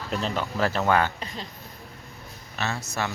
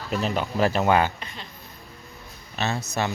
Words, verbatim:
เป็นยังดอกไม่ได้จังหวะอ่ะซ้ำ